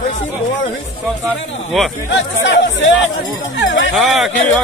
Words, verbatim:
Foi-se embora, viu? Boa. Ah, aqui, ó.